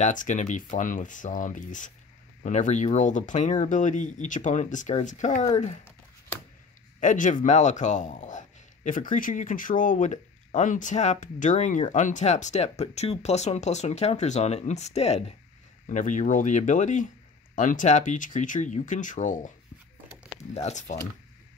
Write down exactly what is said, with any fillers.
That's going to be fun with zombies. Whenever you roll the planar ability, each opponent discards a card. Edge of Malakal. If a creature you control would untap during your untap step, put two plus one plus one counters on it instead. Whenever you roll the ability, untap each creature you control. That's fun.